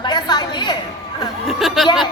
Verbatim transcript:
Yes, I did. Yes.